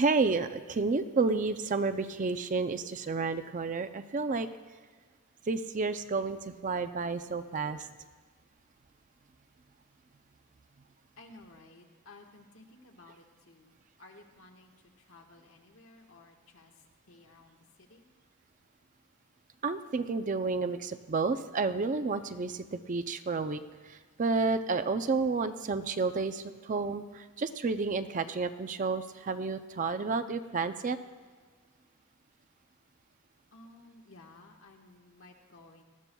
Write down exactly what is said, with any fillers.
Hey, uh, can you believe summer vacation is just around the corner? I feel like this year's going to fly by so fast. I know, right? I've been thinking about it too. Are you planning to travel anywhere or just stay around the city? I'm thinking doing a mix of both. I really want to visit the beach for a week, but I also want some chill days at home, just reading and catching up on shows. Have you thought about your plans yet? Um, yeah, I might going.